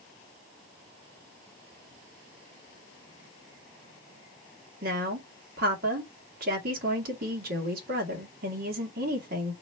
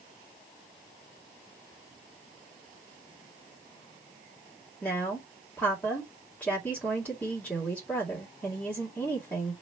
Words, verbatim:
Now, Papa, Jappy's going to be Joey's brother, and he isn't anything